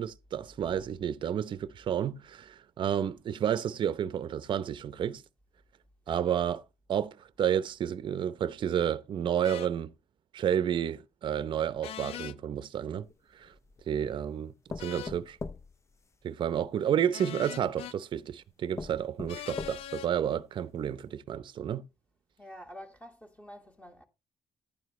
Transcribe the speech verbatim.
Das, das weiß ich nicht. Da müsste ich wirklich schauen. Ähm, ich weiß, dass du die auf jeden Fall unter zwanzig schon kriegst. Aber ob da jetzt diese, äh, praktisch diese neueren Shelby äh, Neuaufwartungen von Mustang, ne? Die ähm, sind ganz hübsch. Die gefallen mir auch gut. Aber die gibt es nicht mehr als Hardtop, das ist wichtig. Die gibt es halt auch nur mit Stoffdach. Das war ja aber kein Problem für dich, meinst du, ne? Ja, aber krass, dass du meinst, dass man